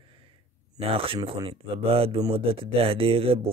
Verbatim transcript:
ناقش میکنید و بعد به مدت ده دقیقه